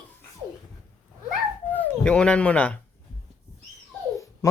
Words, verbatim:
Yung unan mo na.